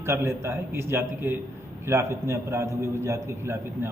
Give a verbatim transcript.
कर लेता है कि इस जाति के खिलाफ इतने अपराध हुए, उस जाति के खिलाफ इतने